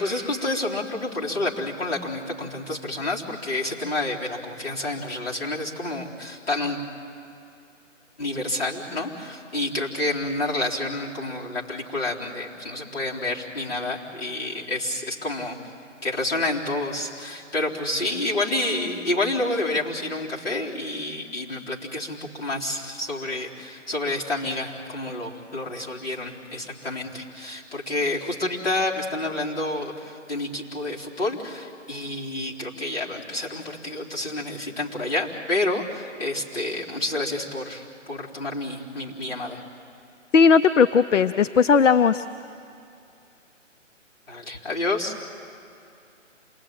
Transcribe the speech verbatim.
Pues es justo eso, ¿no? Creo que por eso la película la conecta con tantas personas, porque ese tema de, de la confianza en las relaciones es como tan universal, ¿no? Y creo que en una relación como la película donde pues, no se pueden ver ni nada y es, es como que resuena en todos. Pero pues sí, igual y, igual y luego deberíamos ir a un café y, y me platiques un poco más sobre, sobre esta amiga, cómo lo, lo resolvieron exactamente. Porque justo ahorita me están hablando de mi equipo de fútbol y creo que ya va a empezar un partido, entonces me necesitan por allá. Pero este, muchas gracias por, por tomar mi, mi, mi llamada. Sí, no te preocupes, después hablamos. Vale, adiós.